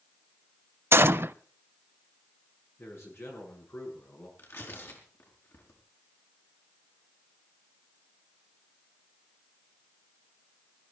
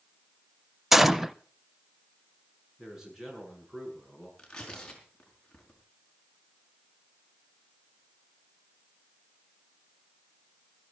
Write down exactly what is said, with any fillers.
There is a general improvement.